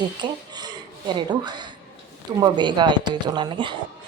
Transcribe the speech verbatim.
ಏಕೆ ಎರಡು ತುಂಬ ಬೇಗ ಆಯಿತು ಇದು ನನಗೆ.